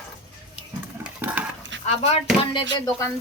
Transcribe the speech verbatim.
আবার ঠান্ডাতে দোকান